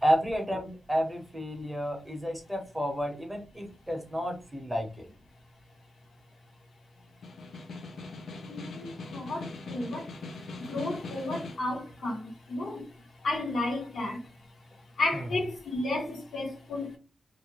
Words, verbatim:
Every attempt, every failure is a step forward, even if it does not feel like it. Thought over growth over outcome. No, I like that. And Hmm. it's less stressful